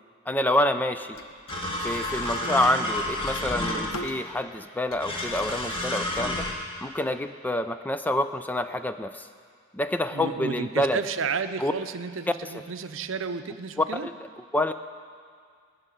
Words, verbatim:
أنا لو أنا ماشي في في المنطقة عندي ولقيت مثلًا في حد زبالة أو كده أو رامي زبالة أو الكلام ده، ممكن أجيب مكنسة وأكنس أنا الحاجة بنفسي، ده كده و حُب وما للبلد تشافش عادي خالص إن أنت تفتح مكنسة في الشارع وتكنس وكده؟ ولا ولا